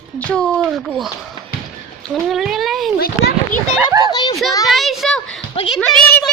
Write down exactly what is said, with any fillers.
Jorgo. Ano lang lang. Wait lang, mag-itay na po kayo guys. So guys, so mag-itay na po.